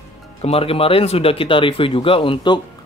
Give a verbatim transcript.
Kemarin-kemarin sudah kita review juga untuk